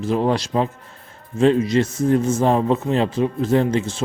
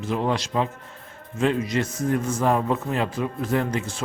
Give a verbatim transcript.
bize ulaşmak ve ücretsiz yıldızlama bakımı yaptırıp üzerindeki